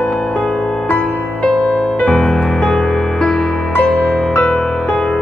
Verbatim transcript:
(no speech)